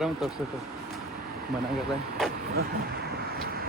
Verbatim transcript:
Tao, tao, tao. Mana ka tayo.